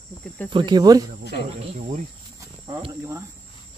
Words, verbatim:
Por qué, Boris? ¿Por qué, Boris? ¿Ah? ¿Gimana?